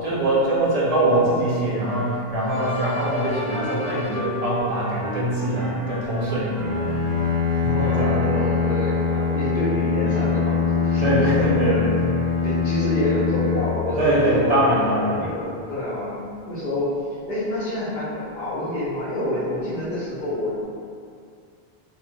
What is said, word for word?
就是我就我整段我自己写，然后然后呢，然后呢，我就喜欢说，那你就是帮我把它改得更自然、更通顺一点。这样对，也对语言上的帮助。对对对对，其实也有重要。对对，当然当然。对啊，那时候，哎，那现在还熬夜吗？因为我我记得那时候我。